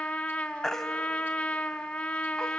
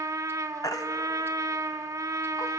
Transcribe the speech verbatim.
(no speech)